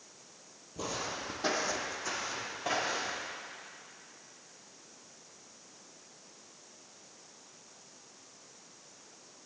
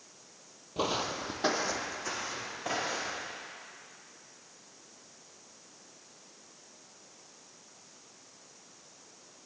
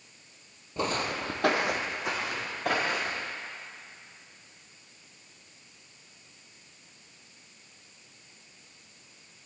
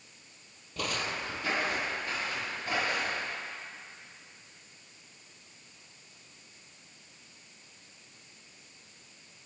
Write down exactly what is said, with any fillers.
(no speech)